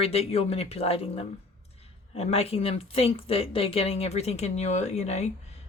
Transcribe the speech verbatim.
that you're manipulating them and making them think that they're getting everything in your, you know,